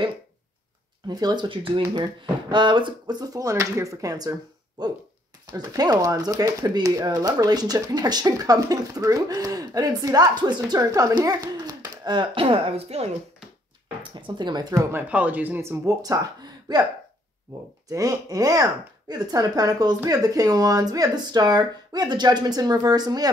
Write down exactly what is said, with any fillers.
Okay. I feel that's what you're doing here. Uh, what's, what's the Fool energy here for Cancer? Whoa. There's a King of Wands. Okay, could be a love relationship connection coming through. I didn't see that twist and turn coming here. Uh, I was feeling something in my throat. My apologies. I need some water. We have, well, damn. We have the Ten of Pentacles. We have the King of Wands. We have the Star. We have the Judgment in reverse. And we have